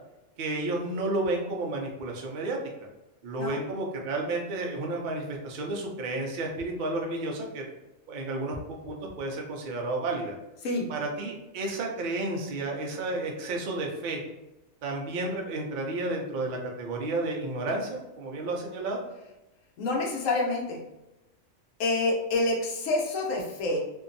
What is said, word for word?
que ellos no lo ven como manipulación mediática, lo ven No. como que realmente es una manifestación de su creencia espiritual o religiosa que en algunos pu- puntos puede ser considerado válida. Sí, Para ti, esa creencia, ese exceso de fe, también re- entraría dentro de la categoría de ignorancia, como bien lo has señalado. no necesariamente. Eh, el exceso de fe